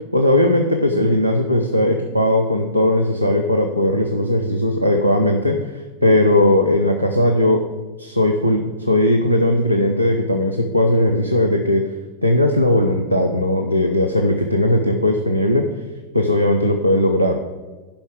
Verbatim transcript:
Pues obviamente, pues el gimnasio pues está equipado con todo lo necesario para poder realizar los ejercicios adecuadamente, pero en la casa yo soy full, soy completamente creyente de que también se puede hacer ejercicio desde que tengas la voluntad, ¿no? De, de hacerlo y que tengas el tiempo disponible, pues obviamente lo puedes lograr.